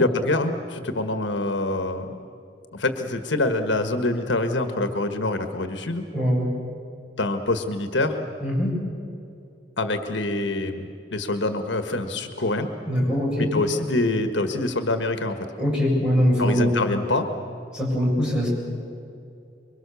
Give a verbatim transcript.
Il y a pas de guerre, hein. C'était pendant, heu, en fait, c'est tu sais, la la zone démilitarisée entre la Corée du Nord et la Corée du Sud. Waouh. Tu as un poste militaire Mmh mh. avec les les soldats nord heu, enfin sud-coréens, D'accord, OK. mais tu as aussi des tu as aussi des soldats américains, en fait. OK, ouais, non, mais Genre, ils faut interviennent pas. ça, pour le coup, c'est assez